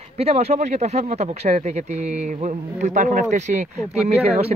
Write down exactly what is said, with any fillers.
Πείτε μας όμως για τα θαύματα που ξέρετε γιατί που υπάρχουν αυτές οι τιμήθειες.